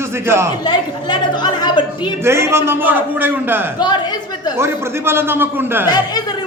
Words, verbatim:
ദൈവം നമ്മോട് കൂടെയുണ്ട്. ഒരു പ്രതിഫലം നമുക്കുണ്ട്.